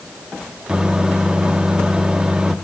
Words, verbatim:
(no speech)